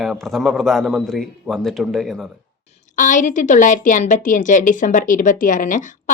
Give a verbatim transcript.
പ്രഥമ പ്രധാനമന്ത്രി വന്നിട്ടുണ്ട് എന്നത്. ആയിരത്തി തൊള്ളായിരത്തി അൻപത്തിയഞ്ച് ഡിസംബർ ഇരുപത്തിയാറിന്